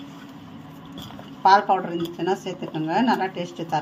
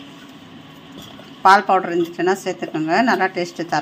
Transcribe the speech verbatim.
பால் powder இருந்துச்சுன்னா சேர்த்துக்கோங்க, நல்லா டேஸ்ட்டு தரும்.